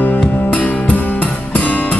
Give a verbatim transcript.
(no speech)